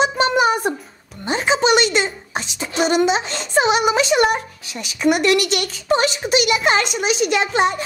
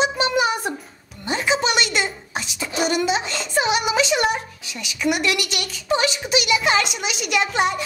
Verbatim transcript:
Bakmam lazım. Bunlar kapalıydı. Açtıklarında zavallı maşalar şaşkına dönecek. Boş kutuyla karşılaşacaklar.